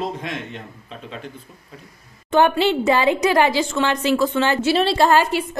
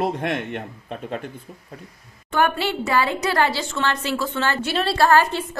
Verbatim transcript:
लोग हैं यहाँ, काटो काटे तो उसको काटे। तो आपने डायरेक्टर राजेश कुमार सिंह को सुना, जिन्होंने कहा कि इस